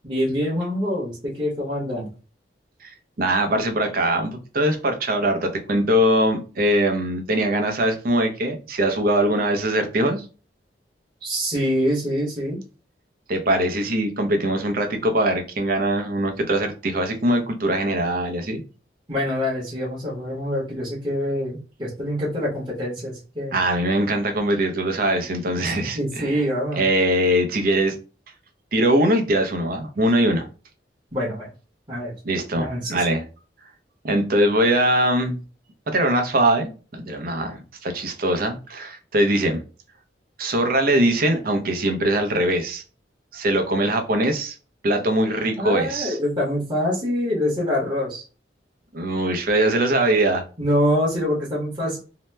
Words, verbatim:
Bien, bien, Juanjo. ¿Usted qué? ¿Cómo anda? Nada, parce, por acá, un poquito desparchado, la verdad, te cuento, em, tenía ganas, ¿sabes cómo de qué? Si has jugado alguna vez acertijos, Sí, sí, sí. ¿te parece si competimos un ratico para ver quién gana uno que otro acertijo, así como de cultura general y así? Bueno, dale, sí, vamos a jugar un juego que yo sé que, que a usted le encanta la competencia, así que A mí me encanta competir, tú lo sabes, entonces, sí, sí, vamos. eh, si quieres, tiro uno y tiras uno, ¿va? Uno y uno. Bueno, bueno, a ver, Listo, lánzese. vale. Entonces voy a, voy a tirar una suave, voy a tirar una, está chistosa. Entonces dice... Zorra le dicen, aunque siempre es al revés. Se lo come el japonés, plato muy rico Ah, es. está muy fácil, es el arroz. Uy, pero ya se lo sabía. No, sí, porque está muy fácil.